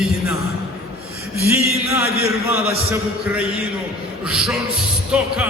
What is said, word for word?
Війна. Війна вірвалася в Україну жорстока.